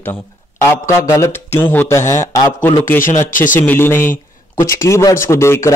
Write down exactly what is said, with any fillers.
हूँ। आपका गलत क्यों होता है? आपको लोकेशन अच्छे से मिली नहीं, कुछ कीवर्ड्स को देखकर